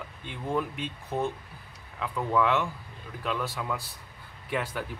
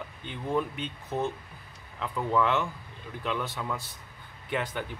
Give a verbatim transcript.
it won't be cold after a while, regardless how much gas that you